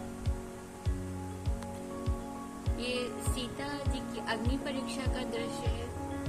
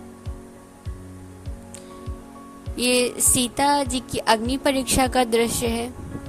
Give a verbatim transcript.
ये सीता जी की अग्नि परीक्षा का दृश्य है।